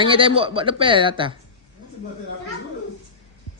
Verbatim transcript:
Hanya tembok buat depan atas. Sebelah terapi dulu.